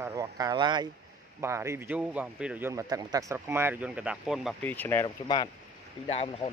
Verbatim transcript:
hoặc cả like bà review và video mà tặng tặng subscribe rồi cả đạp phone bà pi channel của các bạn đi đào